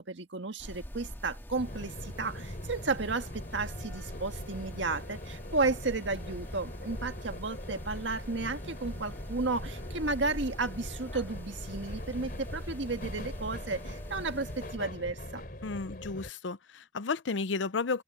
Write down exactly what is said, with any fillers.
per riconoscere questa complessità senza però aspettarsi risposte immediate può essere d'aiuto. Infatti a volte parlarne anche con qualcuno che magari ha vissuto dubbi simili permette proprio di vedere le cose da una prospettiva diversa. Mh, giusto. A volte mi chiedo proprio